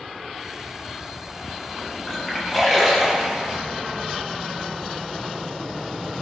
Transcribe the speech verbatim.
(no speech)